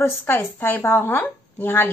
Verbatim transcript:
और इसका स्थायी भाव हम यहाँ